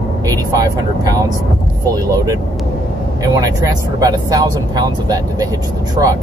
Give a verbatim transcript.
eighty-five hundred pounds fully loaded. And when I transferred about a thousand pounds of that to the hitch of the truck,